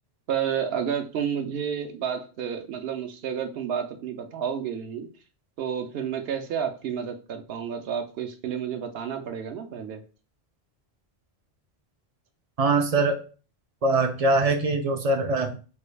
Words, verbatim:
पर अगर तुम मुझे बात मतलब मुझसे अगर तुम बात अपनी बताओगे नहीं, तो फिर मैं कैसे आपकी मदद कर पाऊंगा? तो आपको इसके लिए मुझे बताना पड़ेगा ना पहले। हाँ सर। अ, क्या है कि जो सर